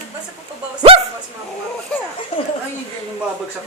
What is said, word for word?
Basta po pabawas na bawas mga bumabagsak. Ay, hindi yung babagsak.